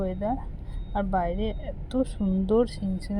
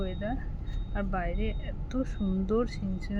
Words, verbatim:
weather আর বাইরে এত সুন্দর ছিনছিনে